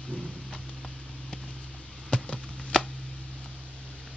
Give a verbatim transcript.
(no speech)